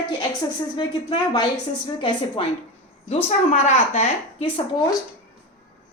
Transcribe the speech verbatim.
कि x axis पे कितना है, वाई एक्सिस पे कैसे पॉइंट। दूसरा हमारा आता है कि सपोज